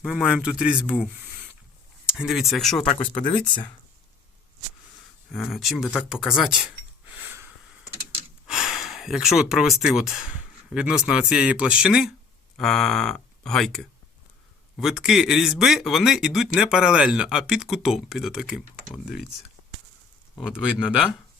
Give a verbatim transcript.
ми маємо тут різьбу. І дивіться, якщо отак ось подивитися, чим би так показати, якщо от провести от відносно цієї площини а, гайки, витки різьби, вони йдуть не паралельно, а під кутом, під отаким. От дивіться. От видно, да?